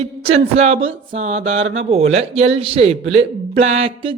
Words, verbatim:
kitchen slab സാധാരണ പോലെ L ഷേപ്പിൽ ബ്ലാക്ക്